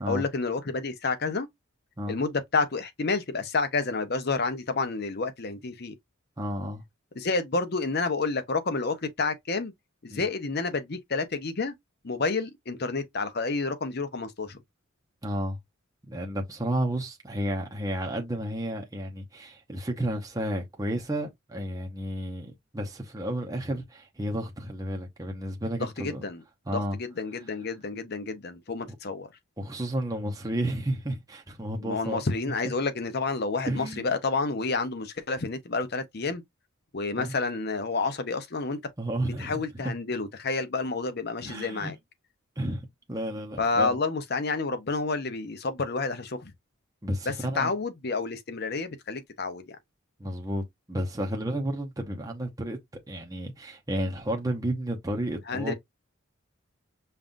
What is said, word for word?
اقول آه. لك ان العطل بادئ الساعه كذا، آه. المده بتاعته احتمال تبقى الساعه كذا، انا ما يبقاش ظاهر عندي طبعا الوقت اللي هينتهي فيه. اه زائد برضو ان انا بقول لك رقم العطل بتاعك كام، زائد ان انا بديك تلاتة جيجا موبايل انترنت على اي رقم صفر خمستاشر. اه ده ده بصراحة، بص، هي هي على قد ما هي يعني الفكرة نفسها كويسة يعني، بس في الأول والآخر هي ضغط. خلي بالك بالنسبة لك ضغط انت ب... جدا، ضغط اه جدا جدا جدا جدا جدا فوق ما تتصور. وخصوصا لو مصري الموضوع ما هو صعب. المصريين عايز اقول لك ان طبعا لو واحد مصري بقى طبعا وعنده مشكله في النت بقاله ثلاث ايام، ومثلا هو عصبي اصلا وانت اه بتحاول تهندله، تخيل بقى الموضوع بيبقى ماشي ازاي معاك. لا لا لا فالله فعلا. المستعان يعني، وربنا هو اللي بيصبر الواحد على الشغل. بس بس فعلا التعود بي- او الاستمراريه بتخليك تتعود يعني. مظبوط. بس خلي بالك برضه انت بيبقى عندك طريقة يعني، يعني الحوار ده بيبني طريقة هندل. تواصل.